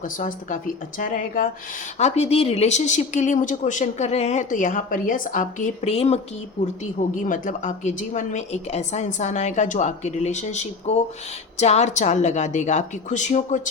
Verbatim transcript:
आपका स्वास्थ्य काफ़ी अच्छा रहेगा। आप यदि रिलेशनशिप के लिए मुझे क्वेश्चन कर रहे हैं तो यहाँ पर यस, आपके प्रेम की पूर्ति होगी। मतलब आपके जीवन में एक ऐसा इंसान आएगा जो आपके रिलेशनशिप को चार चांद लगा देगा, आपकी खुशियों को